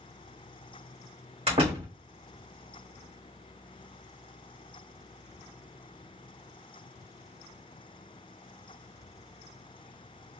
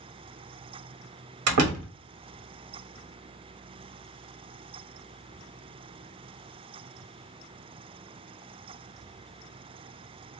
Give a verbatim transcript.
(no speech)